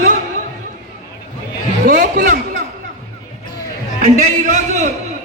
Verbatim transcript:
గోకులం అంటే ఈరోజు